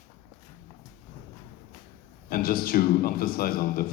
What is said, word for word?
And just to emphasize on the